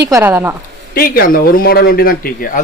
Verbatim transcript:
டீக்கு வராதானா? டீக்கு அந்த ஒரு மாடல் ஒண்டி தான் டீக்கு.